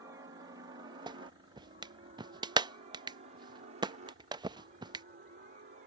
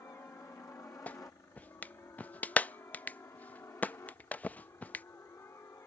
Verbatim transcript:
(no speech)